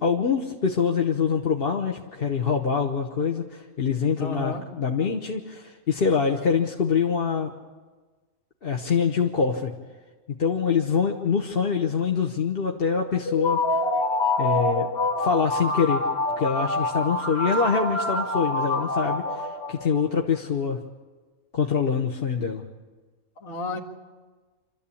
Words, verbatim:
Algumas pessoas eles usam pro mal, né? Tipo, querem roubar alguma coisa, eles entram na, Aham. na mente e sei lá, eles querem descobrir uma a senha de um cofre. Então eles vão no sonho eles vão induzindo até a pessoa é, falar sem querer, porque ela acha que está num sonho e ela realmente está num sonho, mas ela não sabe que tem outra pessoa controlando o sonho dela. Ah,